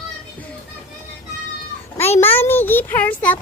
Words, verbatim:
My mommy gave herself